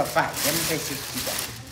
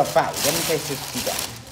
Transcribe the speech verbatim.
百分之十七的。